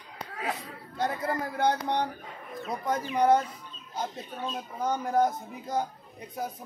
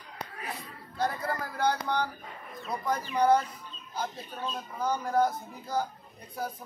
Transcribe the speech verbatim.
कार्यक्रम में विराजमान गोपाल जी महाराज, आपके चरणों में प्रणाम मेरा सभी का एक साथ।